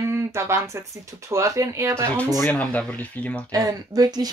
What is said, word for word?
Da waren es jetzt die Tutorien eher bei uns. Die Tutorien haben da wirklich viel gemacht, ja. Ähm, wirklich